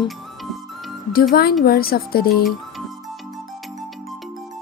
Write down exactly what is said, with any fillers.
Divine verse of the day.